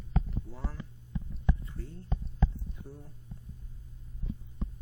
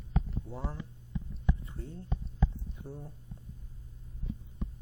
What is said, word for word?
one, three, two,